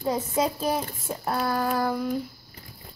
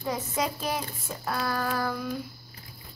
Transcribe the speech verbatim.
the second um